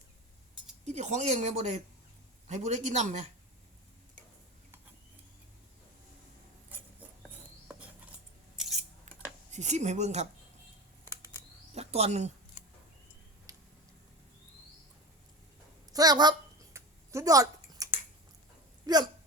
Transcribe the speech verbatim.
กินของเองไหมบ่ได้ให้ผู้ใดกินน้ำไหมสิซิมให้เบิ่งครับจักตอนหนึ่งแซ่บครับสุดยอดเยี่ยม